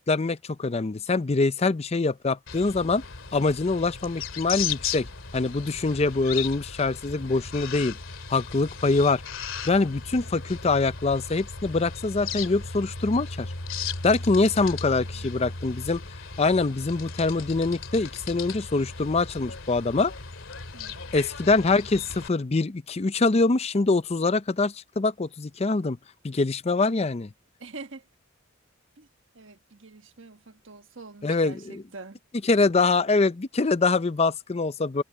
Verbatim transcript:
Örgütlenmek çok önemli. Sen bireysel bir şey yap yaptığın zaman amacına ulaşmama ihtimali yüksek. Hani bu düşünceye, bu öğrenilmiş çaresizlik boşuna değil. Haklılık payı var. Yani bütün fakülte ayaklansa, hepsini bıraksa zaten yok, soruşturma açar. Der ki niye sen bu kadar kişiyi bıraktın? Bizim aynen bizim bu termodinamikte iki sene önce soruşturma açılmış bu adama. Eskiden herkes sıfır, bir, iki, üç alıyormuş. Şimdi otuzlara kadar çıktı. Bak otuz iki aldım. Bir gelişme var yani. Evet, bir gelişme ufak da olsa olmuş Evet. gerçekten. Bir kere daha, evet bir kere daha bir baskın olsa böyle.